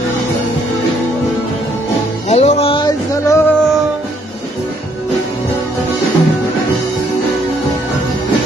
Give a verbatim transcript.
Hello guys, hello.